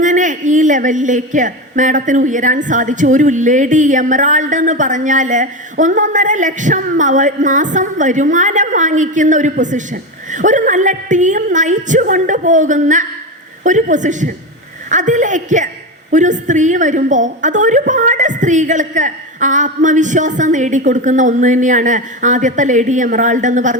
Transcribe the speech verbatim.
അങ്ങനെ ഈ ലെവലിലേക്ക് മാഡത്തിന് ഉയരാൻ സാധിച്ചു. ഒരു ലേഡി എമറാൾഡ് എന്ന് പറഞ്ഞാൽ ഒന്നൊന്നര ലക്ഷം മാസം വരുമാനം വാങ്ങിക്കുന്ന ഒരു പൊസിഷൻ, ഒരു നല്ല ടീം നയിച്ചു കൊണ്ടുപോകുന്ന ഒരു പൊസിഷൻ, അതിലേക്ക് ഒരു സ്ത്രീ വരുമ്പോൾ അതൊരുപാട് സ്ത്രീകൾക്ക് ആത്മവിശ്വാസം നേടിക്കൊടുക്കുന്ന ഒന്ന് തന്നെയാണ് ആദ്യത്തെ ലേഡി എമറാൾഡ് എന്ന് പറഞ്ഞത്.